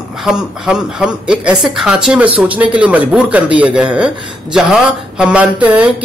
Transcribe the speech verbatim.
हम हम हम एक ऐसे खांचे में सोचने के लिए मजबूर कर दिए गए हैं जहां हम मानते हैं कि